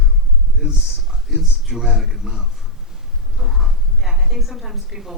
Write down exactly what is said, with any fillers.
it's it's dramatic enough. Yeah, I think sometimes people